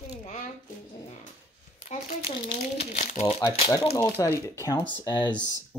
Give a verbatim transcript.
That's like amazing. Well, I, I don't know if that counts as